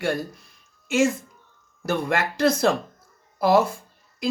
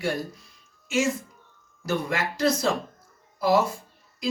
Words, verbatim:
is the vector sum of